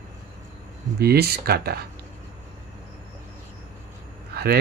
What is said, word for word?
বিশ কাটা।